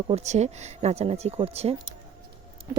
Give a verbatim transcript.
করছে, নাচানাচি করছে। তো